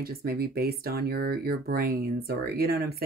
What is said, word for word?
just maybe based on your, your brains, or, you know what I'm saying?